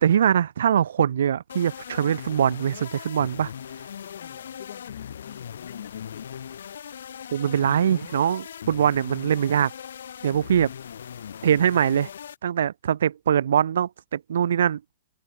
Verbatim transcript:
แต่พี่ว่านะถ้าเราคนเยอะพี่จะชวนเล่นฟุตบอลไม่สนใจฟุตบอลปะโอ้ไม่เป็นไรน้องฟุตบอลเนี่ยมันเล่นไม่ยากเดี๋ยวพวกพี่แบบเทรนให้ใหม่เลยตั้งแต่สเต็ปเปิดบอลต้องสเต็ปนู่นนี่นั่น